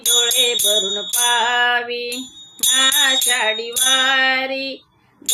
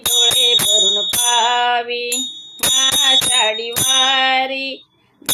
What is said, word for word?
डोळे भरून पावी आषाढी वारी